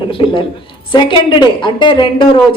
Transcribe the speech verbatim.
పిల్లలు second day అంటే రెండో రోజు